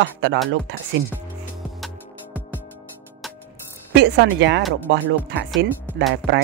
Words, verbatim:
ตลอดลูกทักษิณเปียสัญญาระบอบลูกทักษิณได้ปลาย